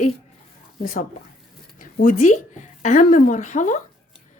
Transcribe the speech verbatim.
ايه نصبع. ودي اهم مرحله